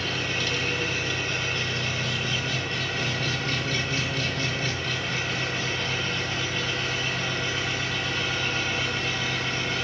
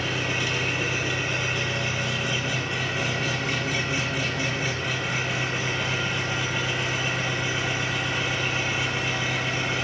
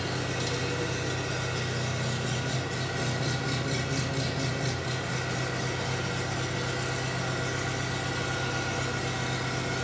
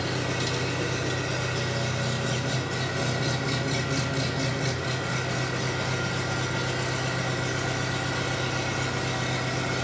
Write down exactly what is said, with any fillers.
(no speech)